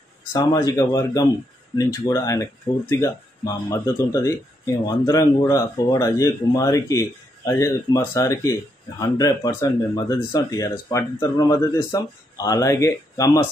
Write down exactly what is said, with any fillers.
సామాజిక వర్గం నుంచి కూడా ఆయనకు పూర్తిగా మా మద్దతు ఉంటుంది. మేము అందరం కూడా పువ్వాడ అజయ్ కుమార్కి అజయ్ కుమార్ సార్కి హండ్రెడ్ పర్సెంట్ మేము మద్దతు ఇస్తాం. టీఆర్ఎస్ పార్టీ తరఫున మద్దతు ఇస్తాం. అలాగే కమ్మ